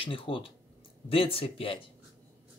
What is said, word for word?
ход дэ цэ пять.